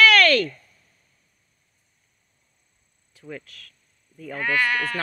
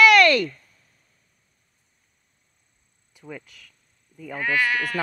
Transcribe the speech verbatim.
Hey! To which the eldest is not.